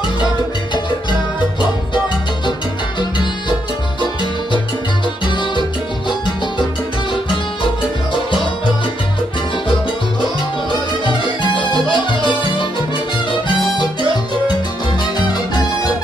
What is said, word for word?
(no speech)